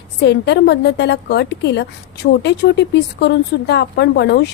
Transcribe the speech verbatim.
सेंटरमधनं त्याला कट केलं. छोटे छोटे पीस करून सुद्धा आपण बनवू